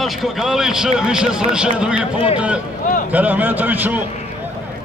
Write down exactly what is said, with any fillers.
Daško Galić, više sreće drugi put Karahametoviću.